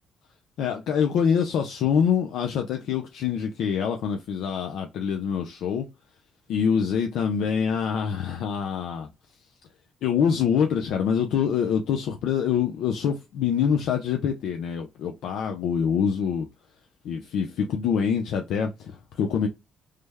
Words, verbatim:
É, eu conheço a Suno, acho até que eu que te indiquei ela quando eu fiz a, a trilha do meu show. E usei também a, a- Eu uso outras, cara, mas eu tô, eu tô surpreso. Eu, eu sou menino chat G P T, né? Eu, eu pago, eu uso e fi- fico doente até, porque eu